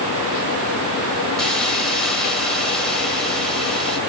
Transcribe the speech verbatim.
(no speech)